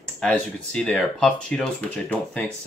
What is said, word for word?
As you can see, they are puff Cheetos, which I don't think